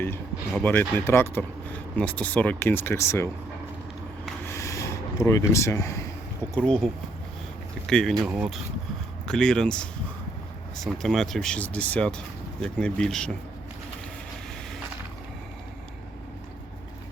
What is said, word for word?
Габаритний трактор на сто сорок кінських сил. Пройдемося по кругу. Такий у нього от кліренс сантиметрів шістдесят, як не більше.